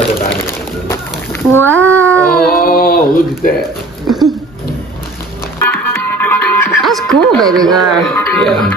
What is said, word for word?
Wow. Oh, look at that. That's cool, baby girl. Yeah.